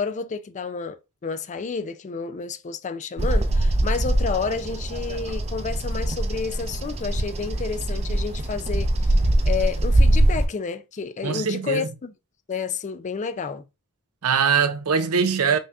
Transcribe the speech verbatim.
Agora eu vou ter que dar uma, uma saída, que meu, meu esposo está me chamando, mas outra hora a gente conversa mais sobre esse assunto. Eu achei bem interessante a gente fazer é, um feedback, né? Que, Com de certeza. Conhecimento, né? Assim, bem legal. Ah, pode deixar.